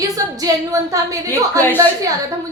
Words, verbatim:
ये सब जेन्युइन था, मेरे को अंदर से आ रहा था।